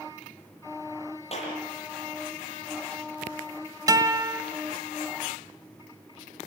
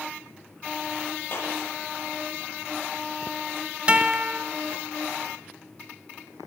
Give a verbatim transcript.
(no speech)